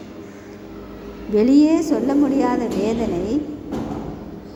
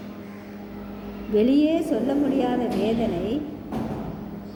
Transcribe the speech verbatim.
வெளியே சொல்ல முடியாத வேதனை